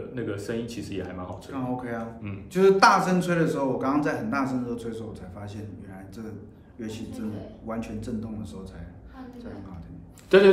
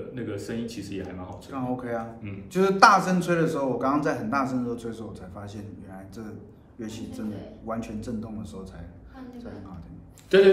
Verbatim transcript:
那个声音其实也还蛮好吹。刚 OK 啊，嗯，就是大声吹的时候，我刚刚在很大声的时候吹的时候，我才发现原来这乐器真的完全震动的时候才才很好听。对对。